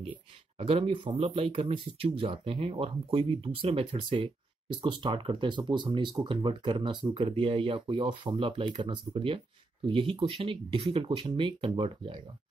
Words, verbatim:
अगर हम ये फॉर्मूला अप्लाई करने से चूक जाते हैं और हम कोई भी दूसरे मेथड से इसको स्टार्ट करते हैं, सपोज हमने इसको कन्वर्ट करना शुरू कर दिया है या कोई और फॉर्मूला अप्लाई करना शुरू कर दिया है, तो यही क्वेश्चन एक डिफिकल्ट क्वेश्चन में कन्वर्ट हो जाएगा।